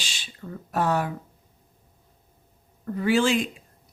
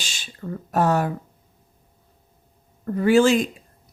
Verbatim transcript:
uh, really